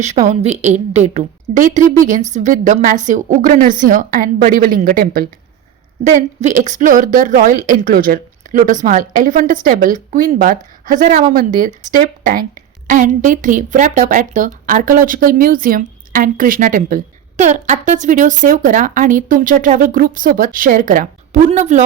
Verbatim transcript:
Paun we ate day two. Day three begins with the massive Ugra Narsimha and Badivalinga temple. Then we explore the royal enclosure, Lotus Mahal, Elephant Stable, Queen Bath, Hazarama Mandir, Step Tank, and day three wrapped up at the Archaeological Museum and Krishna Temple. तर आत्ताच video save करा आणि तुमच्या travel group सोबत share करा. पूर्ण vlog